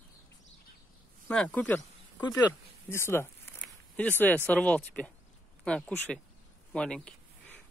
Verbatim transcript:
На, Купер, Купер, иди сюда. Иди сюда, я сорвал тебе. На, кушай, маленький.